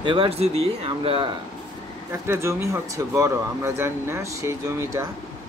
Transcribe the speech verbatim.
এবার যদি আমরা একটা জমি হচ্ছে বড়, আমরা জানি না সেই জমিটা